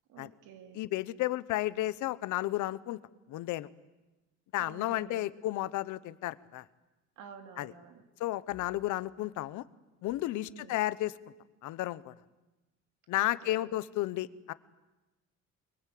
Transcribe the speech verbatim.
అది. ఓకే. ఈ vegetable fried రైసే ఒక నలుగురు అనుకుంటాం ముందేను. అంటే అన్నం ఓకే. అంటే ఎక్కువ మోతాదులో తింటారు కదా! అది. అవునవునవును. సో, ఒక నలుగురు అనుకుంటాం. ముందు లిస్ట్ హ్మ్. తయారు చేసుకుంటాం అందరం కూడా. ఓకే. నాకేమిటొస్తుంది? అక్